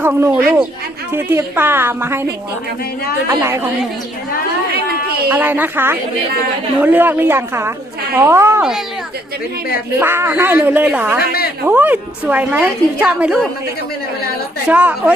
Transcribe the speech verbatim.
ของหนูลูกที่ที่ป้ามาให้หนูอันไหนของหนูอะไรนะคะหนูเลือกหรือยังคะอ๋อป้าให้หนูเลยเหรอโอ้ยสวยไหมชอบไหมลูกชอบ